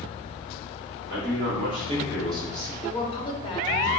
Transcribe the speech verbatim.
I do not much think they will succeed. There were public bathrooms